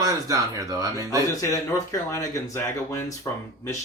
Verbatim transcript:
Carolina's down here, though. I mean, I was going to say that North Carolina Gonzaga wins from Michigan.